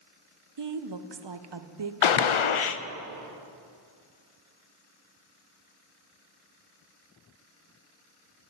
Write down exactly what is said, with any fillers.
He looks like a big...